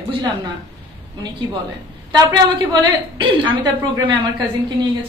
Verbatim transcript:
বুঝলাম না উনি কি বলেন। তারপরে আমাকে বলে আমি তার প্রোগ্রামে আমার কাজিনকে নিয়ে গেছি